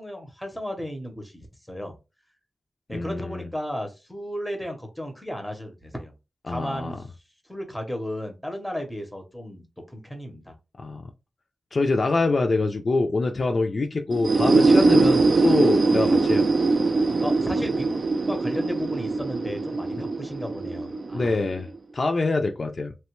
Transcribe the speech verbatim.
활성화되어 있는 곳이 있어요. 네, 그렇다 보니까 술에 대한 걱정은 크게 안 하셔도 되세요. 다만 아, 술 가격은 다른 나라에 비해서 좀 높은 편입니다. 아, 저 이제 나가봐야 돼가지고 오늘 대화 너무 유익했고 다음에 시간 되면 또 대화 같이 해요. 어, 사실 미국과 관련된 부분이 있었는데 좀 많이 바쁘신가 보네요. 아, 네, 다음에 해야 될 것 같아요.